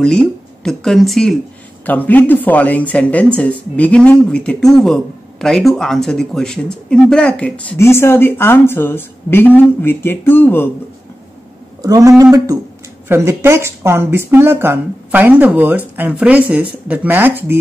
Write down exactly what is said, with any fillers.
leave, to conceal. Complete the following sentences beginning with a to verb. Try to answer the questions in brackets. These are the answers beginning with a to verb. Roman number two. From the text on Bismillah Khan, find the words and phrases that match the